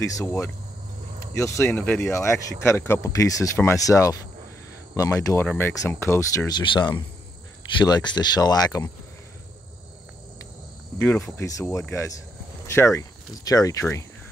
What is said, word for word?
piece of wood. You'll see in the video, I actually cut a couple pieces for myself. Let my daughter make some coasters or something. She likes to shellac them. Beautiful piece of wood, guys. Cherry. It's a cherry tree.